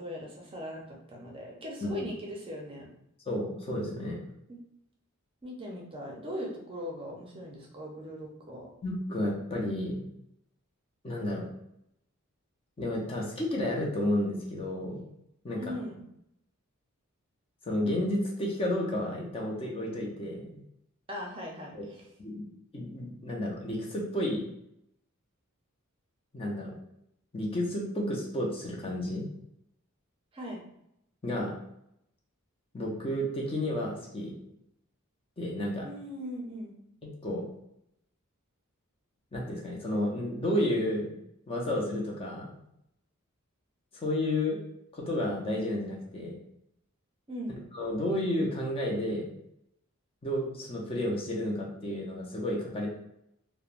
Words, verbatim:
どうやら刺さらなかったので、けどすごい人気ですよね。そう、そうですよね。見てみたい。どういうところが面白いんですか、ブルーロックは。ロックはやっぱり、なんだろう。でも多分好き嫌いあると思うんですけど、なんか、うん、その現実的かどうかは一旦置いといて、あ、はいはい。なんだろう、理屈っぽい、なんだろう、理屈っぽくスポーツする感じはい。が、僕的には好きで、なんか、結構、なんていうんですかね、その、どういう技をするとか、そういうことが大事なんじゃなくて、うん、どういう考えで、どうそのプレーをしてるのかっていうのがすごい書かれ